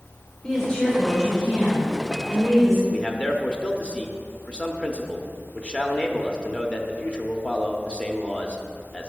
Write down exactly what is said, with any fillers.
Be as cheerful as you can, and leave. We have therefore still to seek for some principle which shall enable us to know that the future will follow the same laws as